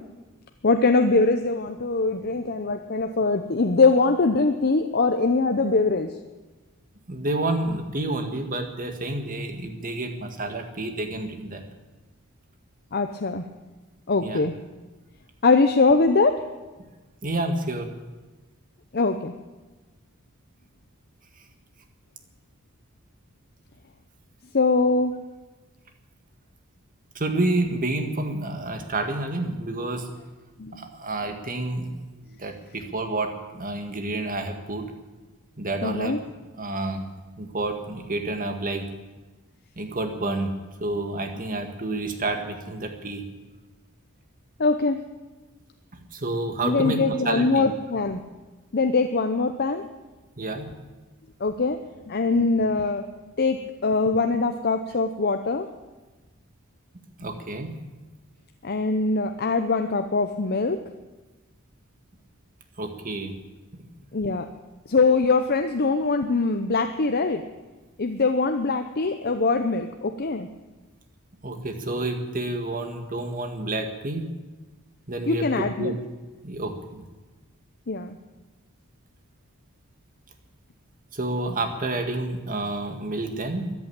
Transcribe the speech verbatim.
what kind of beverage they want to drink and what kind of uh, if they want to drink tea or any other beverage. They want tea only, but they're saying they if they get masala tea, they can drink that. Acha. Yeah. Okay. Are you sure with that? Yeah, I'm sure. Okay. So, Should we begin from uh, starting again? Because uh, I think that before what uh, ingredient I have put, that all have mm-hmm. uh, got eaten up, like it got burned. So I think I have to restart making the tea. Okay. So how to Then make take one masala more tea? pan. Then take one more pan. Yeah. Okay. And uh, take uh, one and a half cups of water Okay. and uh, add one cup of milk. Okay. Yeah. So your friends don't want mm, black tea, right? If they want black tea, avoid milk. Okay. Okay. So if they want don't want black tea, then we You have can to add milk. put. Okay. Yeah. So after adding uh, milk, then